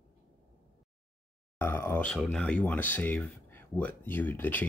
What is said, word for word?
Uh, also, now you want to save what you the change.